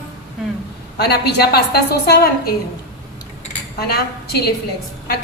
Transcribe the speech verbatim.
અને આ pizza pasta sauce આવે ને એ અને આ ચીલી ફ્લેક્સ. આ